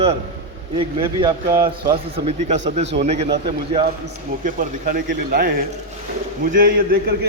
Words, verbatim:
Sir, एक मैं भी आपका स्वास्थ्य समिति का सदस्य होने के नाते मुझे आप इस मौके पर दिखाने के लिए लाए हैं। मुझे ये देख कर के